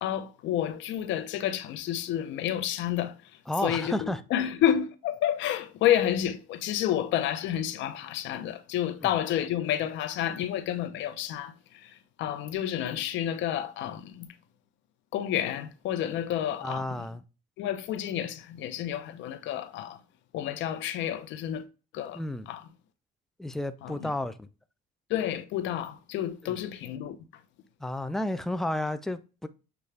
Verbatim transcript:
呃，我住的这个城市是没有山的，哦，所以就我也很喜，其实我本来是很喜欢爬山的，就到了这里就没得爬山，因为根本没有山，嗯，就只能去那个嗯公园或者那个嗯，啊，因为附近也是也是有很多那个呃，我们叫 trail，就是那个嗯，啊一些步嗯，道什么的。对，步道就都是平路。啊，那也很好呀，这不